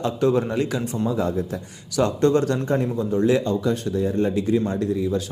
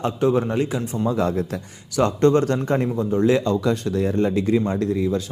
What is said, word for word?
ಅಕ್ಟೋಬರ್ನಲ್ಲಿ ಕನ್ಫರ್ಮ್ ಆಗಿ ಆಗುತ್ತೆ. ಸೊ ಅಕ್ಟೋಬರ್ ತನಕ ನಿಮಗೊಂದು ಒಳ್ಳೆ ಅವಕಾಶ ಇದೆ. ಯಾರೆಲ್ಲ ಡಿಗ್ರಿ ಮಾಡಿದಿರಿ ಈ ವರ್ಷ